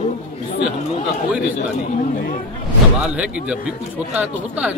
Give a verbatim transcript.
इससे हम लोगों का कोई रिश्ता नहीं है। सवाल है कि जब भी कुछ होता है तो होता है।